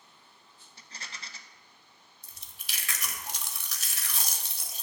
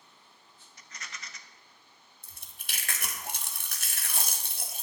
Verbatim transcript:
(no speech)